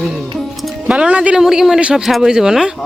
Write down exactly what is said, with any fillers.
ভালো না দিলে মুরগি মরে সব সাপ হয়ে যাবো না।